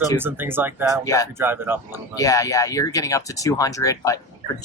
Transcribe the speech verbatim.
systems and things like that. We'll yeah. have to drive it up a little bit. Yeah, yeah, you're getting up to two hundred, but